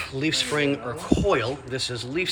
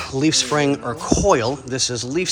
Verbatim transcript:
leaf spring or coil. This is leaf